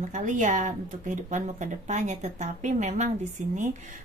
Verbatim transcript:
kalian untuk kehidupanmu ke depannya. Tetapi memang di sini